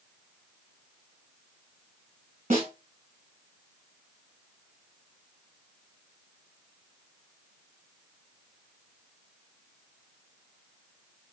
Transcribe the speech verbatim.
(no speech)